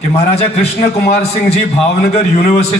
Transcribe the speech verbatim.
कि महाराजा कृष्ण कुमार सिंह जी भावनगर यूनिवर्सिटी